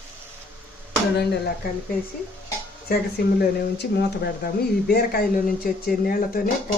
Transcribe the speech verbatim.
చూడండి ఇలా కలిపేసి చెగ సిమ్లోనే ఉంచి మూత పెడదాము. ఈ బీరకాయలో నుంచి వచ్చే నీళ్లతోనే